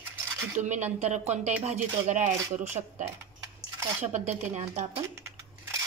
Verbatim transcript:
की तुम्ही नंतर कोणत्याही भाजीत वगैरे ॲड करू शकताय. अशा पद्धतीने आता आपण